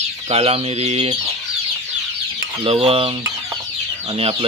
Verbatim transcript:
काला मिरी, लवंग आणि आपलं